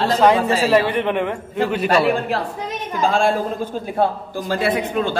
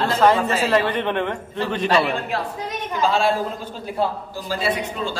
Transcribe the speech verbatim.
Sign जैसे languages बने हुए हैं, कुछ लिखा हुआ है, बाहर आए लोगों ने कुछ कुछ लिखा तो मध्य से एक्सप्लोर होता है।